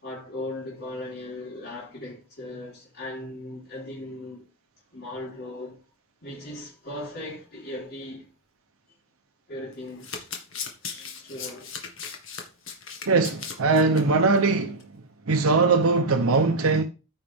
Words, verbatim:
at old colonial architectures and the mall road, which is perfect every everything student. Yes, and Manali is all about the mountain